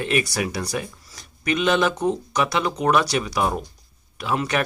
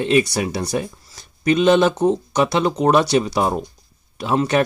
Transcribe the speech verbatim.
एक सेंटेंस है, पिल्लలకు కథలు కూడా చెబుతారు। हम क्या